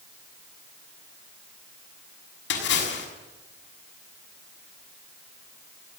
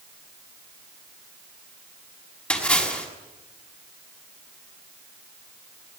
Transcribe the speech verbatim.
(no speech)